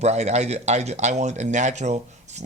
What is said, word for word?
right? I, I, I want a natural